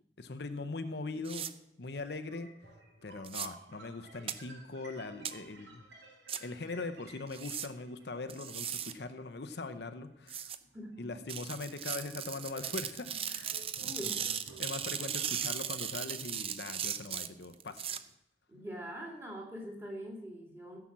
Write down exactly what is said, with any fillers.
Es un ritmo muy movido, muy alegre, pero no, no me gusta ni cinco. La, el, el género de por sí no me gusta, no me gusta verlo, no me gusta escucharlo, no me gusta bailarlo. Y lastimosamente cada vez está tomando más fuerza. Es más frecuente escucharlo cuando sales y nada, yo eso no bailo, yo paso. Ya, no, pues está bien, si, si aún